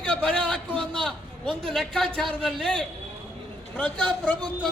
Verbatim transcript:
ಬರೆ ಹಾಕುವ ಒಂದು ಲೆಕ್ಕಾಚಾರದಲ್ಲಿ ಪ್ರಜಾಪ್ರಭುತ್ವ